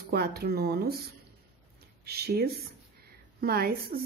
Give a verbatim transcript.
quatro nonos, x mais